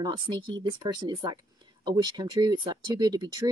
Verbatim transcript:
not sneaky. This person is like a wish come true. It's like too good to be true.